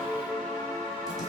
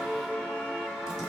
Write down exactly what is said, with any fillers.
(no speech)